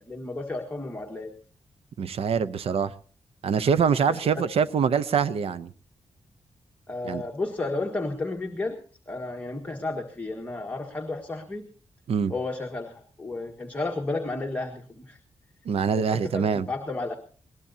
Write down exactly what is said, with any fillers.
لان الموضوع فيه ارقام ومعادلات. مش عارف بصراحة. انا شايفها، مش عارف، شايفه شايفه مجال سهل يعني. يعني. آه بص، لو انت مهتم بيه بجد انا يعني ممكن اساعدك فيه. يعني انا اعرف حد، واحد صاحبي امم. هو شغالها، وكان شغالها خد بالك مع النادي الاهلي. خد- مع النادي الاهلي، ولسه فاتح تمام. متعاقده مع الاهلي.